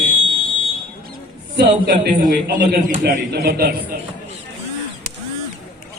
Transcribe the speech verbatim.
सर्व करते हुए अमरगढ़ की खिलाड़ी नंबर दस